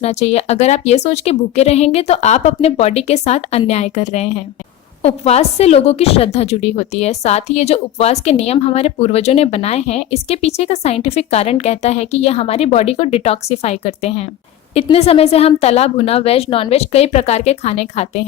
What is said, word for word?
रखना चाहिए। अगर आप ये सोच के भूखे रहेंगे तो आप अपने बॉडी के साथ अन्याय कर रहे हैं। उपवास से लोगों की श्रद्धा जुड़ी होती है। साथ ही ये जो उपवास के नियम हमारे पूर्वजों ने बनाए हैं, इसके पीछे का साइंटिफिक कारण कहता है कि ये हमारी बॉडी को डिटॉक्सिफाई करते हैं। इतने समय से हम तला भुना वेज नॉनवेज कई प्रकार के खाने खाते हैं।